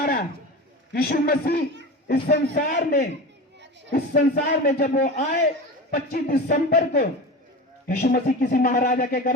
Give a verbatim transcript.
यीशु मसीह इस संसार में इस संसार में जब वो आए पच्चीस दिसंबर को, यीशु मसीह किसी महाराजा के घर